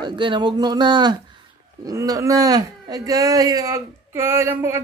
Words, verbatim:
Agay, namugno na. Namugno na. Agay, agay, namugno.